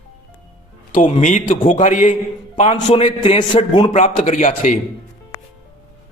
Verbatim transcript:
તો મિત ઘોઘારીએ પાંચસો ને ત્રેસઠ ગુણ પ્રાપ્ત કર્યા છે।